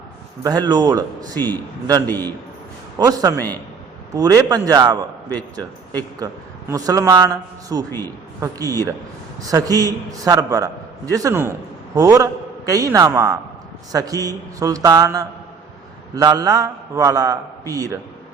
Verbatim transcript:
ਬਹਿਲੋਲ ਸੀ ਡੰਡੀ। ਉਸ ਸਮੇਂ ਪੂਰੇ ਪੰਜਾਬ ਵਿੱਚ ਇੱਕ ਮੁਸਲਮਾਨ ਸੂਫੀ ਫਕੀਰ ਸਖੀ ਸਰਵਰ, ਜਿਸ ਨੂੰ ਹੋਰ ਕਈ ਨਾਵਾਂ ਸਖੀ ਸੁਲਤਾਨ, ਲਾਲਾ ਵਾਲਾ ਪੀਰ,